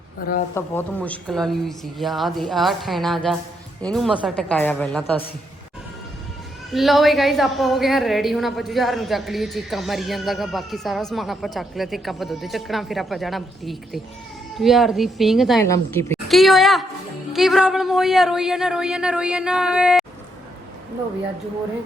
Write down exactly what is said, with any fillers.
ਰਾਤ ਤਾਂ ਬਹੁਤ ਮੁਸ਼ਕਿਲ ਵਾਲੀ ਹੋਈ ਸੀਗੀ। ਆਹ ਦੇ ਆਹ ਠੈਣਾ ਜਾ ਇਹਨੂੰ ਮਸਾ ਟਿਕਾਇਆ ਪਹਿਲਾਂ ਤਾਂ ਅਸੀਂ। ਲਓ ਇਹ ਗਾਈਜ਼ ਆਪਾਂ ਹੋ ਗਏ ਹਾਂ ਰੈਡੀ। ਹੁਣ ਆਪਾਂ ਜੁਝਾਰ ਨੂੰ ਚੱਕ ਲਈਏ, ਚੀਕਾਂ ਮਾਰੀ ਜਾਂਦਾ ਗਾ। ਬਾਕੀ ਸਾਰਾ ਸਮਾਨ ਆਪਾਂ ਚੱਕ ਲਿਆ ਤੇ ਇੱਕ ਆਪਾਂ ਦੁੱਧ ਚੱਕਣਾ, ਫਿਰ ਆਪਾਂ ਜਾਣਾ ਬੁਟੀਕ ਤੇ। ਜੁਝਾਰ ਦੀ ਪਿੰਗ ਤਾਂ ਲਮਕੀ ਪਈ। ਕੀ ਹੋਇਆ? ਕੀ ਪ੍ਰੋਬਲਮ ਹੋਈ ਆ? ਰੋਈ ਨਾ ਰੋਈ ਨਾ ਰੋਈ ਨਾ। ਲਓ ਵੀ ਅੱਜ ਹੋ ਰਹੇ